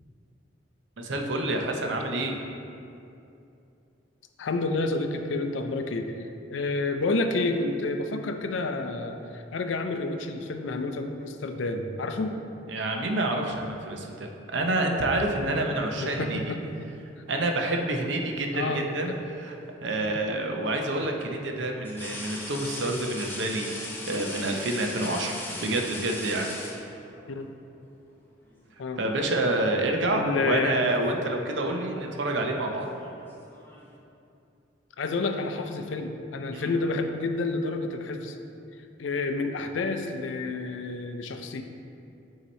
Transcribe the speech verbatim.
مساء الفل يا حسن، عامل ايه؟ الحمد لله يا صديقي، بخير. انت اخبارك ايه؟ أه بقول لك ايه، كنت بفكر كده ارجع اعمل ريواتش للفيلم همام في امستردام، عارفه؟ يعني مين ما يعرفش همام في امستردام؟ انا انت عارف ان انا من عشاق هنيدي. انا بحب هنيدي جدا اه جدا. ك- آه وعايز اقول لك هنيدي ده من من التوب ستارز بالنسبه لي. آه من ألفين ل ألفين وعشرة بجد بجد يعني. مم. اه فباشا ارجع، ال- وانا وانت لو كده قول لي نتفرج عليه مع بعض. عايز اقول لك انا حافظ الفيلم، انا الفيلم ده بحبه جدا لدرجه الحفظ. أه من احداث ل- لشخصيات